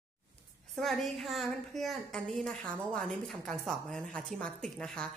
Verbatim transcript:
สวัสดีค่ะเพื่อนๆแอนนี่นะคะเมื่อวานนี้ไปทำการสอบมาแล้วนะคะที่มาร์กติกนะคะ